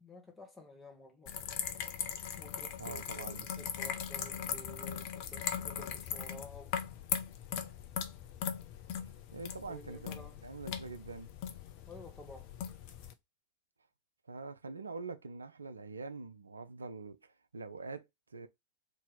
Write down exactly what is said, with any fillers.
لا كانت أحسن أيام والله. وتروح اه طبعا. تقعد حتة واحدة والسندوتش تفضل تمشي وراها. ايه طبعا كانت ويبقى ايام لذيذة جدا. أيوة طبعا. فخليني اقول لك ان احلى الايام وافضل الاوقات